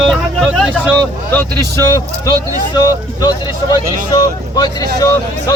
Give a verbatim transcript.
চৌত্রিশশো চৌত্রিশশো চৌত্রিশশো চৌত্রিশশো পঁয়ত্রিশশো পঁয়ত্রিশশো